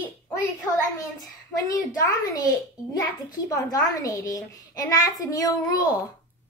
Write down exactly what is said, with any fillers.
What you call that means when you dominate, you have to keep on dominating, and that's a new rule.